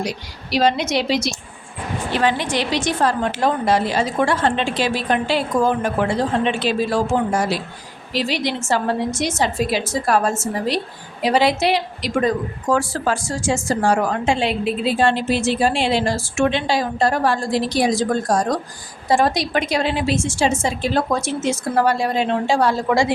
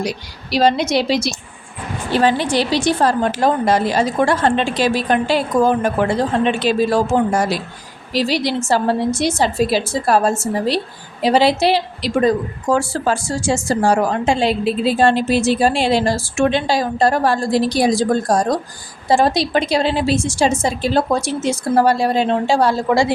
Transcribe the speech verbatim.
ఇవన్నీ జేపీజీ ఇవన్నీ జేపీజీ ఫార్మాట్లో ఉండాలి. అది కూడా హండ్రెడ్ కేబీ కంటే ఎక్కువ ఉండకూడదు, హండ్రెడ్ కేబీ లోపు ఉండాలి. ఇవి దీనికి సంబంధించి సర్టిఫికెట్స్ కావాల్సినవి. ఎవరైతే ఇప్పుడు కోర్సు పర్సూ చేస్తున్నారో అంటే లైక్ డిగ్రీ కానీ పీజీ కానీ ఏదైనా స్టూడెంట్ అయి ఉంటారో వాళ్ళు దీనికి ఎలిజిబుల్ కారు. తర్వాత ఇప్పటికి ఎవరైనా బీసీ స్టడీ సర్కిల్లో కోచింగ్ తీసుకున్న వాళ్ళు ఎవరైనా ఉంటే వాళ్ళు కూడా